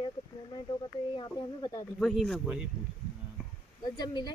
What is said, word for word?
कुछ मूवमेंट होगा तो ये यहाँ पे हमें बता देंगे। वही मैं वही पूछ जब मिले